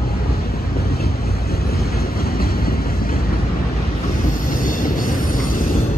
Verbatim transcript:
(no speech)